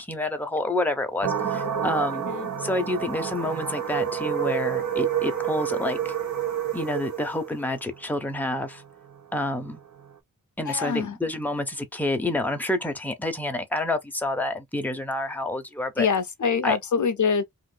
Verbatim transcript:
came out of the hole or whatever it was. Um, so I do think there's some moments like that too where it, it pulls at, like, you know, the, the hope and magic children have. Um, and so I think Yeah. those are moments as a kid, you know, and I'm sure Titan- Titanic, I don't know if you saw that in theaters or not or how old you are, but Yes, I I absolutely did.